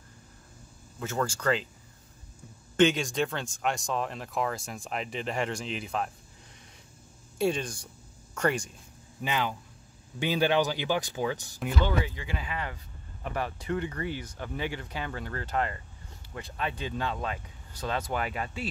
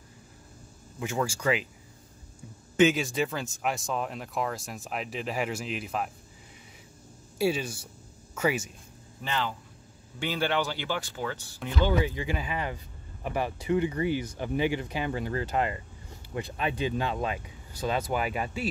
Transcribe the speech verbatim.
which works great. Biggest difference I saw in the car since I did the headers in E eighty-five. It is crazy. Now, being that I was on E-Box Sports, when you lower it, you're gonna have about two degrees of negative camber in the rear tire, which I did not like. So that's why I got these.